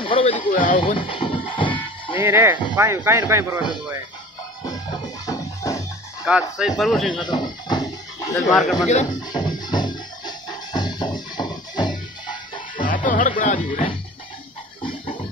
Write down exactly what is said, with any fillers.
Berapa itu ya, Alvin? Nih deh, kain kain kain berapa itu ya? Kat saya baru sih nggak tahu. Dan market mana? Atau harga berapa juga?